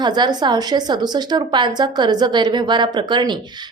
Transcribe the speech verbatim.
हजार सहाशे सदुसष्ट रुपयांचा कर्ज गैरव्यवहाराप्रकरणी